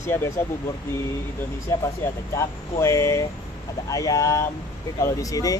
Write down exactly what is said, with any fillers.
Ya biasa bubur di Indonesia pasti ada cakwe, ada ayam. Tapi kalau di sini